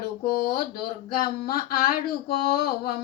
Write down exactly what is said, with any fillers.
ఆడుకో దుర్గమ్మ ఆడుకోవమ్మ